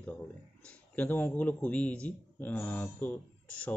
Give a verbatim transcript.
হবে। এখানে তো অঙ্কগুলো খুবই ইজি, তো